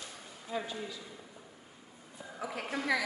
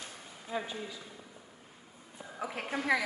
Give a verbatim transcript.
Oh, geez. Okay, come here now.